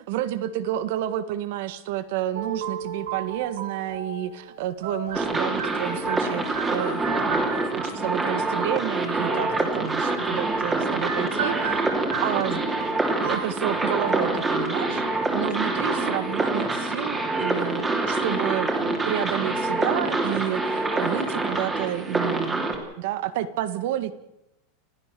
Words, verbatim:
Вроде бы ты го головой понимаешь, что это нужно тебе и полезно, и, э, твой муж говорит в твоем случае, э, хочет с тобой провести время, и как-то там ещё куда-то с тобой пойти. А, это всё головой ты понимаешь, но внутри всё равно нет сил, и чтобы преодолеть себя и выйти куда-то, и, да, опять позволить